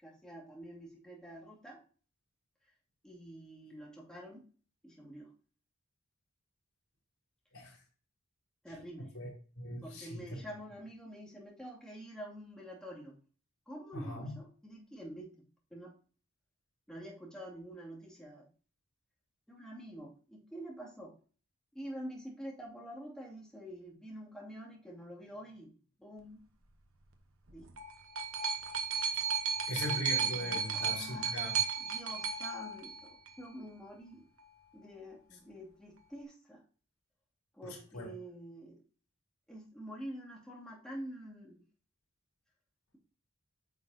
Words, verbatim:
que hacía también bicicleta de ruta, y lo chocaron y se murió. Terrible. Porque me llama un amigo y me dice, me tengo que ir a un velatorio. ¿Cómo? Digo yo. ¿Y de quién? ¿Viste? Porque no, no había escuchado ninguna noticia de un amigo. ¿Y qué le pasó? Iba en bicicleta por la ruta y dice, y vino un camión y que no lo vio y ¡pum! Y... Es el riesgo de la Dios santo, yo me morí de, de tristeza. Porque pues, es morir de una forma tan,